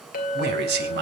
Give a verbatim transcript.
Where is he,